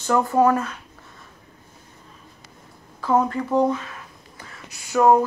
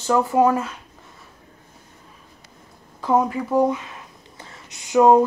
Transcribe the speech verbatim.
cell phone calling people. So